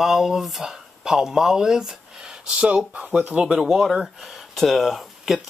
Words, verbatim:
Palmolive, Palmolive soap with a little bit of water to get